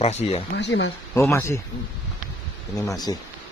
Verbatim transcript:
operasi ya? Masih mas. Oh masih. Hmm. Ini masih.